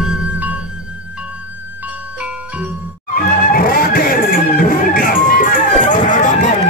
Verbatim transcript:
Rocker, nunca.